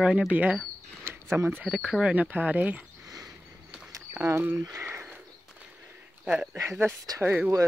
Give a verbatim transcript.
Corona beer. Someone's had a Corona party. Um, but this too was